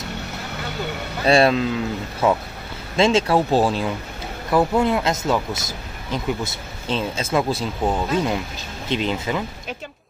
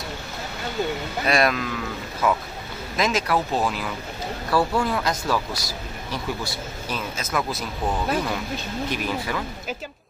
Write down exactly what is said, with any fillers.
Um, hoc. Nende Cauponium. Cauponium est locus in quibus in est locus in quo vinum tibi inferunt.